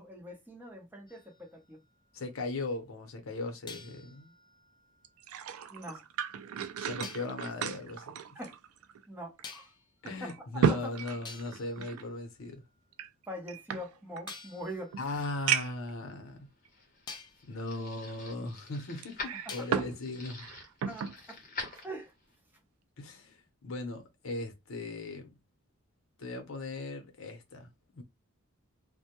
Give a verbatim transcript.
El vecino de enfrente se petateó. Se cayó, como se cayó, se... No. Se rompió la madre, algo así. No. No, no, no sé, me doy por vencido. Falleció, mu murió. Ah. No. Pobre vecino. Bueno, este... te voy a poner esta.